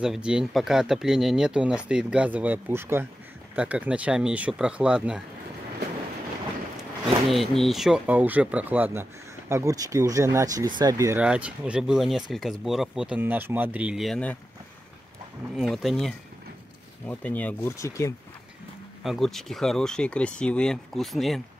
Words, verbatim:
В день, пока отопления нету, у нас стоит газовая пушка, так как ночами еще прохладно. Вернее, не еще, а уже прохладно. Огурчики уже начали собирать, уже было несколько сборов. Вот он, наш Мадрилене. Вот они, вот они огурчики. Огурчики хорошие, красивые, вкусные.